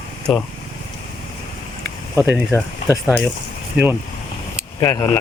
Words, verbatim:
Ito. Pati na isa. Itas tayo. Yun. Guys,